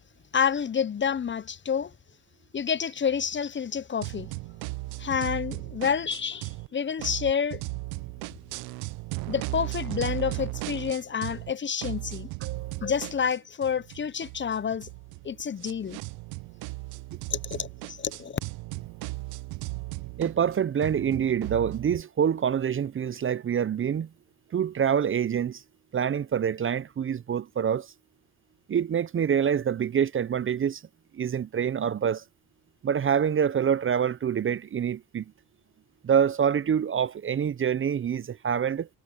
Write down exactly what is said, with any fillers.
I will get the machito. You get a traditional filter coffee. And well, we will share the perfect blend of experience and efficiency. Just like for future travels, it's a deal. A perfect blend indeed. Though this whole conversation feels like we are being two travel agents planning for a client who is both for us. It makes me realize the biggest advantages isn't train or bus, but having a fellow travel to debate in it with. The solitude of any journey he's haved.